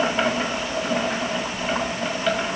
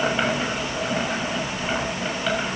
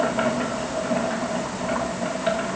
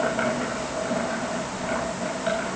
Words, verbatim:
(no speech)